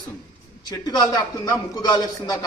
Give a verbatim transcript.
చెట్టు గాలి తాకుతుందా, ముక్కు గాలి వస్తుందా?